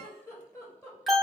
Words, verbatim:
(no speech)